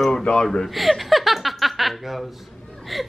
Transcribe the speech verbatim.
No dog rapist. There it goes.